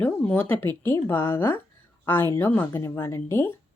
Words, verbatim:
మూత పెట్టి బాగా ఆయిల్లో మగ్గనివ్వాలండి.